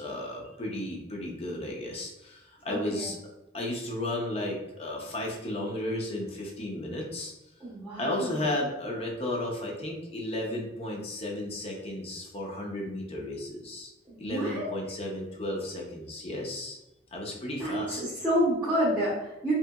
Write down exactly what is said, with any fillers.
uh, pretty pretty good, I guess. I was Okay. I used to run like uh, five kilometers in fifteen minutes. I also Wow. had a record of I think eleven point seven seconds for one hundred meter races. Eleven point What? seven twelve seconds. Yes, I was pretty fast. That's so good. You